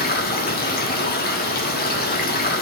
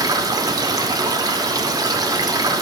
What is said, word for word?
(no speech)